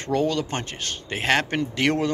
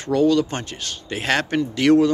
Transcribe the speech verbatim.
roll with the punches. They happen, deal with them.